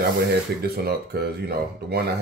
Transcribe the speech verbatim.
I went ahead and picked this one up because, you know, the one I